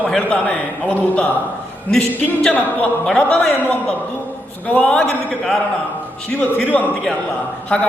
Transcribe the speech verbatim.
ಹೇಳ್ತಾನೆ ಅವಧೂತ, ನಿಷ್ಕಿಂಚನತ್ವ, ಬಡತನ ಎನ್ನುವಂಥದ್ದು ಸುಖವಾಗಿರಲಿಕ್ಕೆ ಕಾರಣ ಶಿವ ಸಿರಿವಂತಿಕೆ ಅಲ್ಲ. ಹಾಗಾಗಿ